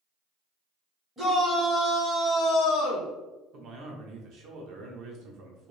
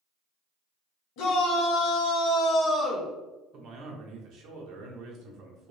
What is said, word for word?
Gol! Put my arm beneath his shoulder and raised him from the floor.